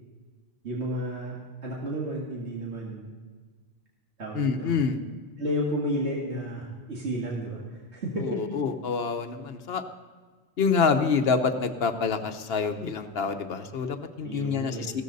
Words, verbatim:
Yung mga anak mo naman hindi naman tawag dito, Mm. sila yung pumili na isilang, 'di ba? Oo, kawawa naman. Saka yung hobby dapat nagpapalakas sa'yo bilang tao, 'di ba? So, dapat hindi niya Ayun. nasisi